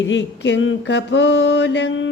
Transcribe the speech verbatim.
ഇരിക്കും കപോലങ്ങൾ